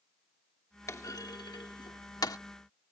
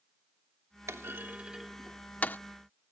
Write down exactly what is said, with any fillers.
(no speech)